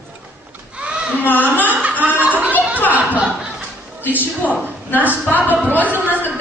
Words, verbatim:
Мама, а, а где папа? Ты чего? Наш папа бросил нас, когда